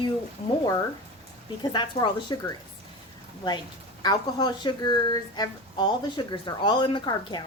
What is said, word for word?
you more because that's where all the sugar is. Like alcohol sugars, all the sugars, they're all in the carb count.